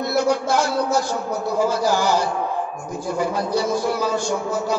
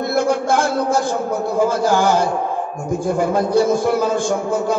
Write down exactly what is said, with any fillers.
তাআল্লুকাত সম্পর্ক পাওয়া যায়। নবীজি ফরমান যে মুসলমানের সম্পর্ক